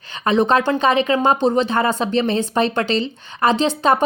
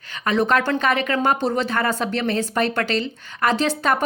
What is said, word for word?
આ લોકાર્પણ કાર્યક્રમમાં પૂર્વ ધારાસભ્ય મહેશભાઈ પટેલ, આદ્ય સ્થાપક